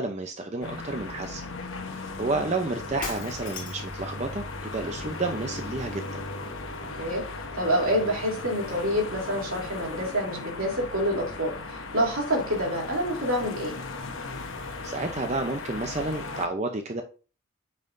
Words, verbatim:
لمّا يستخدموا أكتر من حَس. هو لو مرتاحة مثلًا ومش متلخبطة، يبقى الأسلوب ده مناسب ليها جدًا. أوكي. طب أوقات باحس إن طريقة مثلًا شرح المدرسة مش بتناسب كل الأطفال، لو حصل كده بقى أنا المفروض أعمل إيه؟ ساعتها بقى ممكن مثلًا تعوّضي كده